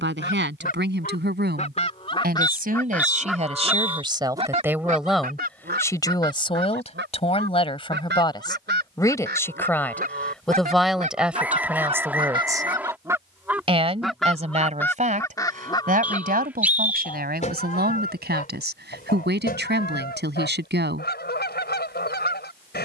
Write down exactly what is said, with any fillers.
by the hand to bring him to her room. And as soon as she had assured herself that they were alone, she drew a soiled, torn letter from her bodice. "Read it," she cried, with a violent effort to pronounce the words. And, as a matter of fact, that redoubtable functionary was alone with the Countess, who waited trembling till he should go.